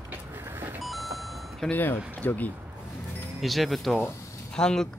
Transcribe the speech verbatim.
편의점이 여기. 이제부터 한국